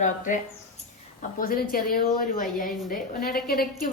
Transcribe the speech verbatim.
ഡോക്ടറെ. അപ്പോസിനും ചെറിയൊരു വയ്യായുണ്ട്. അവൻ ഇടയ്ക്കിടയ്ക്ക്